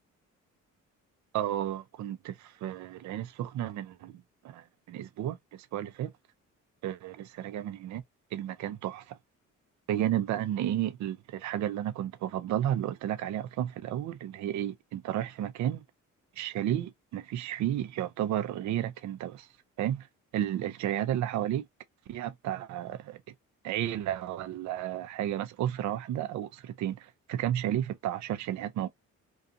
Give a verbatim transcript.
اه كنت في العين السخنة من من أسبوع الأسبوع اللي فات. آه لسه راجع من هناك. المكان تحفة. بجانب بقى إن إيه ال- الحاجة اللي أنا كنت بفضلها اللي قلت لك عليها أصلا في الأول اللي هي إيه أنت رايح في مكان الشاليه مفيش فيه يعتبر غيرك أنت بس فاهم. ال- الشاليهات اللي حواليك فيها بتاع عيلة ولا حاجة، بس أسرة واحدة أو أسرتين في كام شاليه، في بتاع عشر شاليهات موجودة.